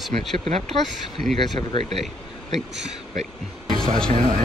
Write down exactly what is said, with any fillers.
Smith Chip and Aptos, and you guys have a great day. Thanks. Bye.